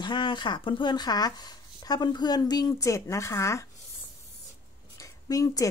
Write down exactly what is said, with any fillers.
ห้าค่ะเพื่อนๆคะถ้าเพื่อนๆวิ่งเจ็ดนะคะวิ่งเจ็ด